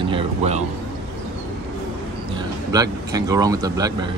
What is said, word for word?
in here well. Yeah, black, can't go wrong with the blackberry.